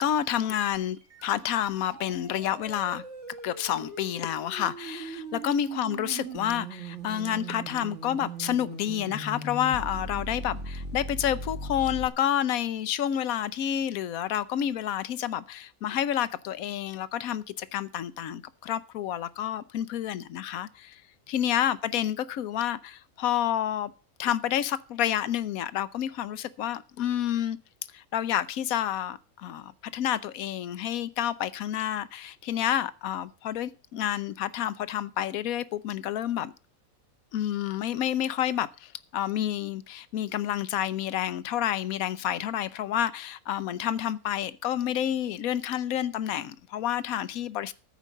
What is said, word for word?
ก็ทำงานพาร์ตไทม์มาเป็นระยะเวลาเกือบๆสองปีแล้วอะค่ะแล้วก็มีความรู้สึกว่าเอ่องานพาร์ตไทม์ก็แบบสนุกดีอะนะคะเพราะว่าเอ่อเราได้แบบได้ไปเจอผู้คนแล้วก็ในช่วงเวลาที่เหลือเราก็มีเวลาที่จะแบบมาให้เวลากับตัวเองแล้วก็ทำกิจกรรมต่างๆกับครอบครัวแล้วก็เพื่อนๆอะนะคะทีเนี้ยประเด็นก็คือว่าพอทำไปได้สักระยะหนึ่งเนี่ยเราก็มีความรู้สึกว่าอืมเราอยากที่จะอ่าพัฒนาตัวเองให้ก้าวไปข้างหน้าทีเนี้ยอ่าพอด้วยงานพาร์ตไทม์พอทำไปเรื่อยๆปุ๊บมันก็เริ่มแบบอืมไม่ไม่ไม่ค่อยแบบเอ่อมีมีกำลังใจมีแรงเท่าไรมีแรงไฟเท่าไรเพราะว่าอ่าเหมือนทำๆไปก็ไม่ได้เลื่อนขั้นเลื่อนตำแหน่งเพราะว่าทางที่บริษ